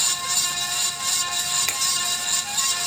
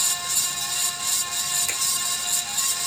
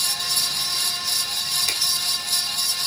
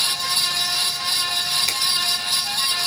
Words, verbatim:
(no speech)